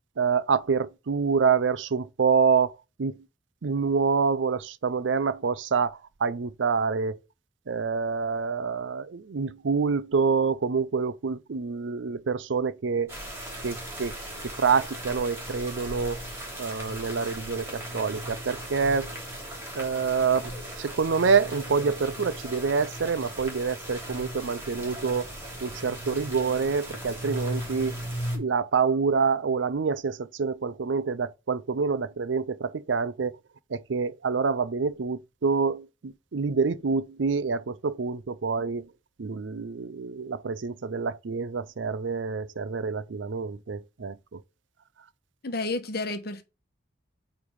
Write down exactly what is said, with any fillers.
eh, apertura verso un po' il, il nuovo, la società moderna possa aiutare eh, il culto, comunque lo, le persone che, che, che, che praticano e credono eh, nella religione cattolica, perché eh, secondo me un po' di apertura ci deve essere, ma poi deve essere comunque mantenuto un certo rigore, perché altrimenti la paura, o la mia sensazione quantomeno da, quantomeno da credente praticante, è che allora va bene tutto, liberi tutti, e a questo punto poi la presenza della Chiesa serve, serve relativamente, ecco. Beh, io ti darei per